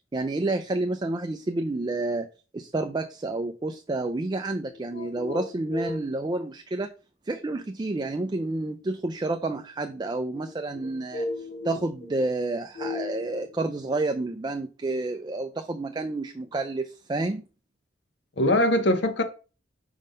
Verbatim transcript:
يعني ايه اللي هيخلي مثلا واحد يسيب ال- ستاربكس او كوستا ويجي عندك؟ يعني لو راس المال اللي هو المشكله، في حلول كتير. يعني ممكن تدخل شراكه مع حد، او مثلا تاخد آه، ح- قرض صغير من البنك، آه، او تاخد مكان مش مكلف، فاهم؟ والله انا كنت بفكر